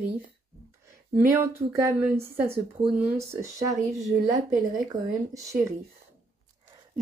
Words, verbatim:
Sharif. Mais en tout cas, même si ça se prononce Sharif, je l'appellerai quand même Sherif.